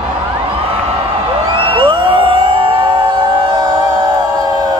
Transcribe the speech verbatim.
(no speech)